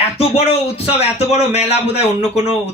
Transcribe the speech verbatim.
এত বড় উৎসব, এত বড় মেলা বোধহয় অন্য কোনো